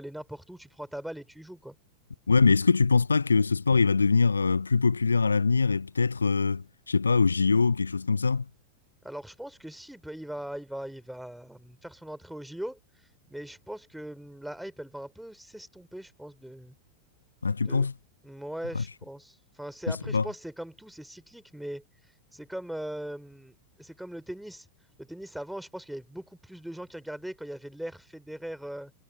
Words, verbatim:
aller n'importe où, tu prends ta balle et tu joues, quoi. Ouais, mais est-ce que tu penses pas que ce sport il va devenir euh, plus populaire à l'avenir et peut-être, euh, je sais pas, au J O, quelque chose comme ça? Alors je pense que si, il peut- il va, il va, il va euh, faire son entrée au J O, mais je pense que hum, la hype, elle va un peu s'estomper, je pense, de, Ah, tu de... penses? Ouais, Ah, je je, pense. Enfin, c'est je sais après, je pense pas. que c'est comme tout, c'est cyclique, mais c'est comme, euh, c'est comme le tennis. Le tennis, avant, je pense qu'il y avait beaucoup plus de gens qui regardaient quand il y avait de l'ère Federer, euh,